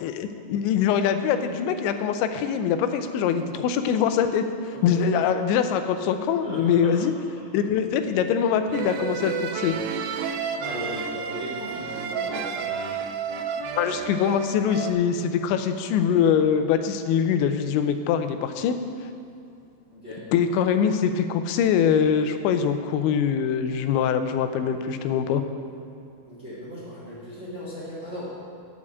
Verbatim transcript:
Et, il, genre, il a vu la tête du mec, il a commencé à crier, mais il a pas fait exprès, genre il était trop choqué de voir sa tête. Déjà, déjà c'est un contre son camp, mais vas-y. Et peut-être il a tellement m'appelé, il a commencé à le courser. Ah, juste que quand Marcelo il s'est fait cracher dessus, le, euh, Baptiste il est venu, il a juste dit au mec part, il est parti. Et quand Rémi s'est fait courser, euh, je crois ils ont couru, euh, je me rappelle même plus, je te mens pas.